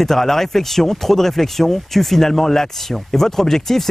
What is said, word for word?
et cetera. La réflexion, trop de réflexion, tue finalement l'action. Et votre objectif, c'est